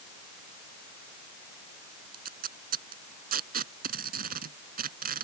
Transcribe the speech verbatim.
(no speech)